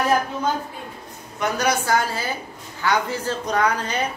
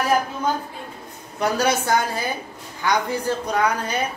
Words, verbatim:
आपकी उम्र पंद्रह साल है, हाफिज कुरान है।